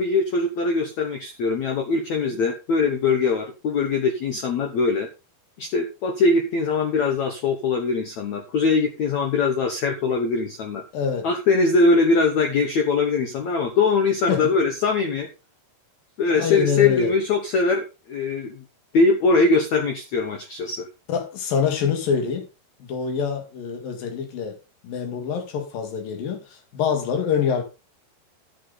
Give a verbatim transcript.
Çocuklara göstermek istiyorum. Ya bak ülkemizde böyle bir bölge var. Bu bölgedeki insanlar böyle. İşte batıya gittiğin zaman biraz daha soğuk olabilir insanlar. Kuzeye gittiğin zaman biraz daha sert olabilir insanlar. Evet. Akdeniz'de öyle biraz daha gevşek olabilir insanlar ama Doğu'nun insanı da böyle samimi, böyle seni sevdiğimi çok sever e, deyip orayı göstermek istiyorum açıkçası. Sana şunu söyleyeyim. Doğuya e, özellikle memurlar çok fazla geliyor. Bazıları ön yargı